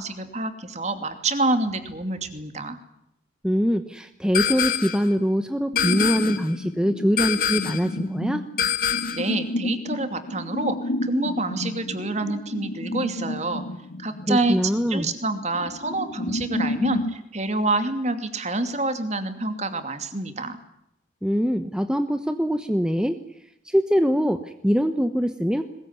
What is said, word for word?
식을 파악해서 맞춤화하는 데 도움을 줍니다. 음, 데이터를 기반으로 서로 근무하는 방식을 조율하는 팀이 많아진 거야? 네, 데이터를 바탕으로 근무 방식을 조율하는 팀이 늘고 있어요. 각자의 집중 그렇구나. 시간과 선호 방식을 알면 배려와 협력이 자연스러워진다는 평가가 많습니다. 음, 나도 한번 써보고 싶네. 실제로 이런 도구를 쓰면